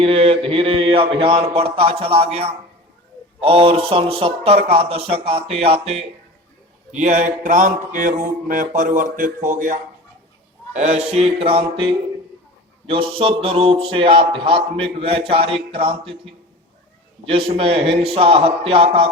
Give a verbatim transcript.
धीरे धीरे अभियान बढ़ता चला गया और सन सत्तर का दशक आते आते यह क्रांति के रूप में परिवर्तित हो गया। ऐसी क्रांति जो शुद्ध रूप से आध्यात्मिक वैचारिक क्रांति थी, जिसमें हिंसा हत्या का